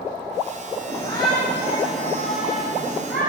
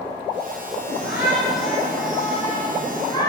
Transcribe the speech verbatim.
(no speech)